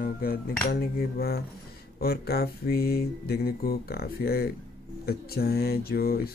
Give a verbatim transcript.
होगा निकालने के बाद। और काफ़ी देखने को काफ़ी अच्छा है जो